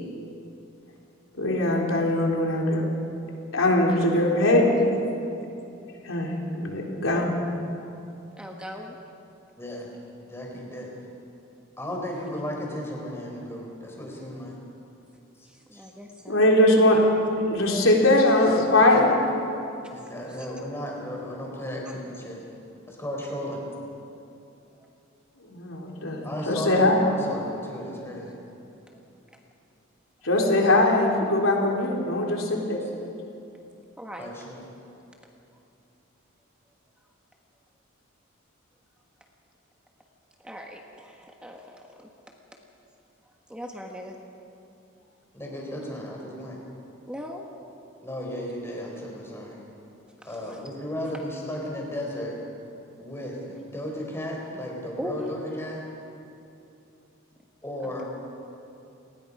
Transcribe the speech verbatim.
တွေ့ရတိုင်းတော့လို့လည်းအဲ့ဒါတကယ်ပဲအဲကောင်းအဲ့ကောင်း Yeah, Jackie did. I don't think people like attention when they're in the group. That's what it seems like. Yeah, I guess so. Right, just want just sit there and quiet. Yeah, yeah, we're not we're, we don't play that group shit. That's called trolling. Just say hi. Just say hi if you go back on mute. Don't just sit there. All right. All right. Um, your turn, nigga. Nigga, your turn. I just went. No? No, yeah, you did. I'm tripping, sorry. Uh, would you rather be stuck in the desert with Doja Cat, like the real Doja Cat, or